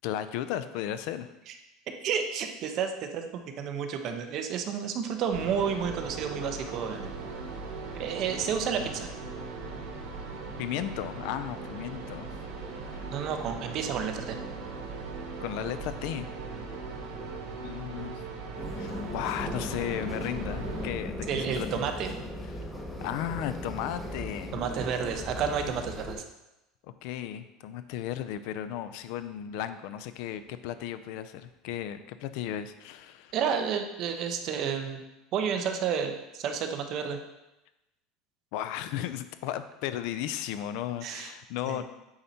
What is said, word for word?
Tlayudas podría ser. Te estás, te estás complicando mucho cuando es, es un, es un fruto muy, muy conocido, muy básico. Eh, se usa en la pizza. Pimiento. Ah, no, pimiento. No, no, con- empieza con la letra T. Con la letra T. Buah, no sé, me rinda. ¿Qué? ¿De qué El, se el trata? tomate. Ah, el tomate. Tomates verdes. Acá no hay tomates verdes. Ok, tomate verde, pero no, sigo en blanco. No sé qué, qué platillo pudiera ser. ¿Qué, qué platillo es? Era eh, eh, este pollo en salsa de salsa de tomate verde. Buah, estaba perdidísimo, ¿no? Sí. No.